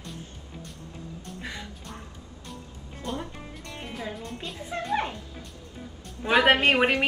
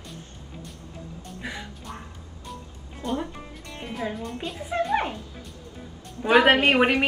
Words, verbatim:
What? You turn one pizza that way. What does that mean? What do you mean?